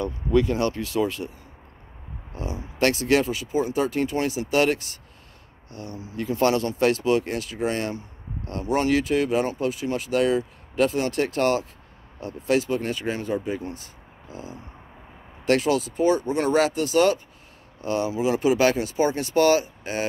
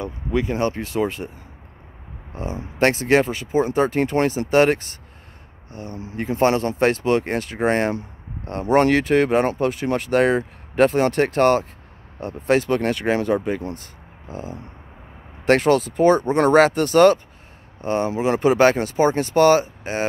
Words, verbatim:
we can help you source it. Um, thanks again for supporting thirteen twenty Synthetics. Um, you can find us on Facebook, Instagram. Uh, we're on YouTube, but I don't post too much there. Definitely on TikTok, uh, but Facebook and Instagram is our big ones. Uh, thanks for all the support. We're going to wrap this up. Um, we're going to put it back in its parking spot.